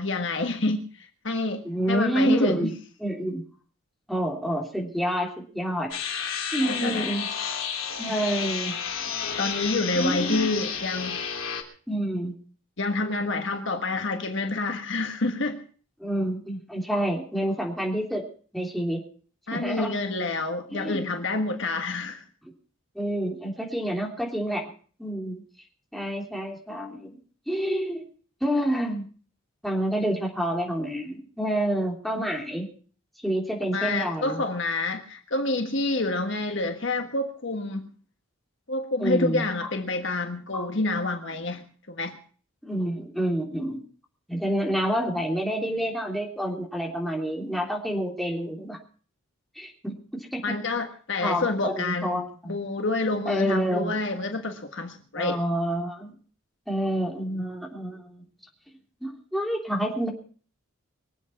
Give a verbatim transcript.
ยังไง ให้ให้มันไปให้ถึงอืมอืมโอ้โอ้สุดยอดสุดยอดอืมเออตอนนี้อยู่ในวัยที่ยังอืมยังทำงานไหวทำต่อไปค่ะเก็บเงินค่ะ อืมใช่เงินสำคัญที่สุดในชีวิต ถ้ามีเงินแล้วอย่างอื่นทำได้หมดค่ะ อืมอันก็จริงอะเนาะก็จริงแหละ อืมใช่ใช่ใช่เฮ้ยฟังแล้วก็ดูท้อๆไปของน้าเออเป้าหมาย ชีวิตจะเป็นมาเช่นไรก็ของน้าก็มีที่อยู่แล้วไงเหลือแค่ควบคุมควบคุมอืให้ทุกอย่างอ่ะมเป็นไปตามโกที่น้าวางไว้ไงถูกไหมอืมอืมอืมแต่จะนาว่าสงสัยไม่ได้ได้เล่นเอาด้วยกลอะไรประมาณนี้นาต้องไปมูเตลูหรือเปล่า มันก็หลาขอยๆส่วนบวกกันพรมูด้วยลงเอมือทำด้วยอมันก็จะประสบความสำอ๋อเร็จเออเออเออได้ขอให้สำเร็จ